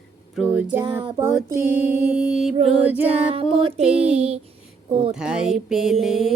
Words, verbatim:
প্রজাপতি প্রজাপতি কোথায় পেলে